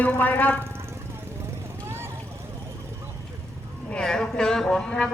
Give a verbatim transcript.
ลงไปครับเนี่ยต้องเจอผมนะครับ